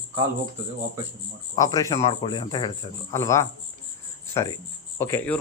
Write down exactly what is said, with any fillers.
ಕಾಲು ಹೋಗ್ತದೆ, ಆಪರೇಷನ್ ಮಾಡ್ಕೊಳ್ಳಿ ಆಪರೇಷನ್ ಮಾಡ್ಕೊಳ್ಳಿ ಅಂತ ಹೇಳ್ತಾ ಇದ್ರು ಅಲ್ವಾ? ಸರಿ, ಓಕೆ. ಇವ್ರು